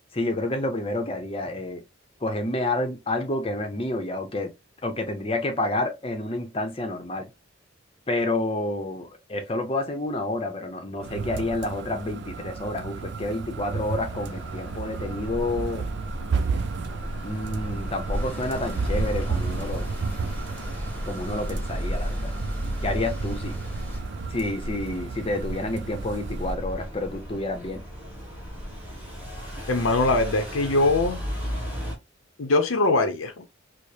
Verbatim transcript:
Sí, yo creo que es lo primero que haría, eh, cogerme al- algo que no es mío ya, o que, o que tendría que pagar en una instancia normal. Pero eso lo puedo hacer en una hora, pero no, no sé qué haría en las otras veintitrés horas. Uf, es que veinticuatro horas con el tiempo detenido mm, tampoco suena tan chévere como uno lo, como uno lo pensaría, la verdad. ¿Qué harías tú si, si, si, si te detuvieran el tiempo veinticuatro horas, pero tú estuvieras bien? Hermano, la verdad es que yo, yo sí robaría.